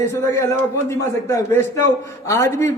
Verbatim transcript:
यशोदा के अलावा कौन दिमा सकता है? वैष्णव आज भी